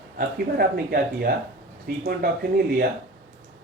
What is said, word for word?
अब की बार आपने क्या किया, थ्री पॉइंट ऑप्शन ही लिया